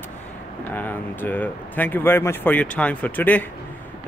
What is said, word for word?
And uh, thank you very much for your time for today.